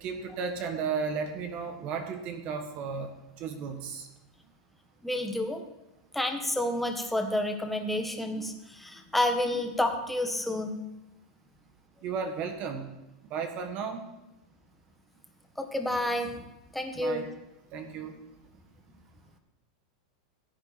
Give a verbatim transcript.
Keep to touch and uh, let me know what you think of uh, choose books. Will do. Thanks so much for the recommendations. I will talk to you soon. You are welcome. Bye for now. Okay, bye. Thank you. Bye. Thank you.